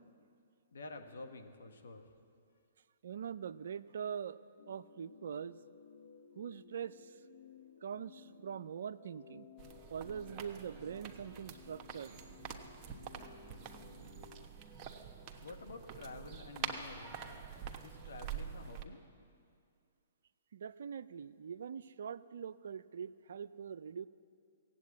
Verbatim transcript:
They are absorbing for sure. You know, the great uh, of peoples whose stress comes from overthinking. Puzzles give the brain something structured. What about travel and research? Is traveling a hobby? Definitely, even short local trip help uh, reduce